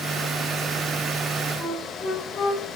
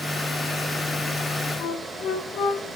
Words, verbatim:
(no speech)